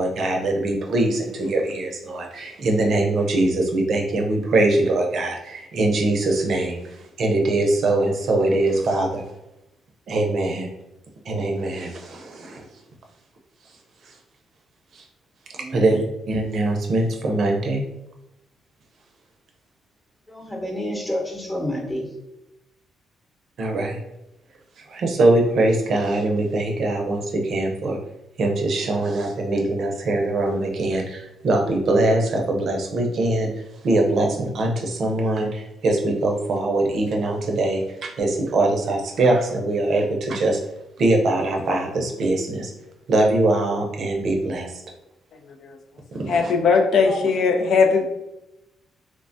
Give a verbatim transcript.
Lord God, let it be pleasing to your ears, Lord. In the name of Jesus, we thank you and we praise you, Lord God. In Jesus' name. And it is so, and so it is, Father. Amen and amen. Are there any announcements for Monday? I don't have any instructions for Monday. All right. All right. So we praise God and we thank God once again for Him just showing up and meeting us here in the room again. Y'all be blessed. Have a blessed weekend. Be a blessing unto someone as we go forward, even on today, as He orders our steps and we are able to just be about our Father's business. Love you all and be blessed. Happy birthday, Sherry. Happy